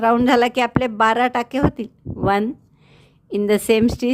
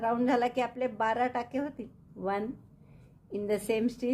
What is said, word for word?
Round झाला की आपले बारा टाके होतील. One in the same stitch